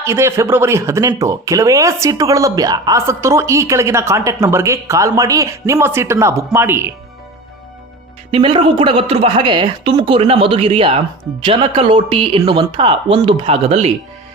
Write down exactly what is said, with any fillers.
ಇದೇ ಫೆಬ್ರವರಿ ಹದಿನೆಂಟು ಕೆಲವೇ ಸೀಟುಗಳು ಲಭ್ಯ. ಆಸಕ್ತರು ಈ ಕೆಳಗಿನ ಕಾಂಟ್ಯಾಕ್ಟ್ ನಂಬರ್ಗೆ ಕಾಲ್ ಮಾಡಿ ನಿಮ್ಮ ಸೀಟನ್ನ ಬುಕ್ ಮಾಡಿ. ನಿಮ್ಮೆಲ್ಲರಿಗೂ ಕೂಡ ಗೊತ್ತಿರುವ ಹಾಗೆ ತುಮಕೂರಿನ ಮಧುಗಿರಿಯ ಜನಕಲೋಟಿ ಎನ್ನುವಂಥ ಒಂದು ಭಾಗದಲ್ಲಿ